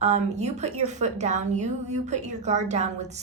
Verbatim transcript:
Um, you put your foot down, you you put your guard down with